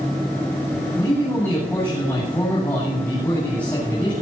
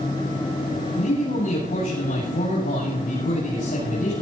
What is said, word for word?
Leaving only a portion of my former volume before the second edition.